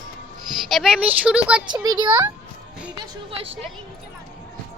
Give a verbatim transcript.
এবার আমি শুরু করছি ভিডিও ভিডিও শুরু করছি